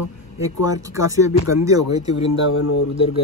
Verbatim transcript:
एक बार की काफी अभी गंदी हो गई थी वृंदावन और उधर गए